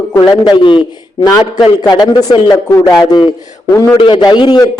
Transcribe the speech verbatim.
குழந்தையே, நாட்கள் கடந்து செல்லக்கூடாது. உன்னுடைய தைரியத்தை